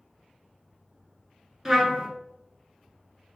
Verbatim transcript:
(no speech)